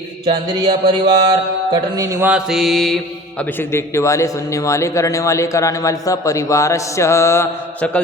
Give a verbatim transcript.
चांद्रिया परिवार कटनी निवासी। अभिषेक देखने वाले, सुनने वाले, करने वाले, कराने वाले सब परिवारस्य सकल